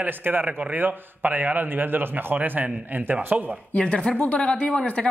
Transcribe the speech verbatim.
les queda recorrido para llegar al nivel de los mejores en, en tema software. Y el tercer punto negativo en este caso